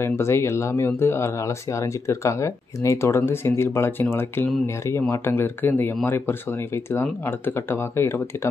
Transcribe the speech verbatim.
என்பதை எல்லாமே வந்து அலசி ஆராய்ஞ்சிட்டு இருக்காங்க. இதனைத் தொடர்ந்து செந்தில் பாலாஜியின் வழக்கிலும் நிறைய மாற்றங்கள் இருக்குது. இந்த எம்ஆர்ஐ பரிசோதனை வைத்து தான் அடுத்த கட்டமாக இருபத்தி எட்டாம்